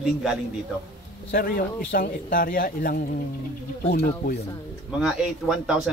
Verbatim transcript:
galing dito? Sir, yung isang hektarya, ilang puno po yun? Mga eight, one thousand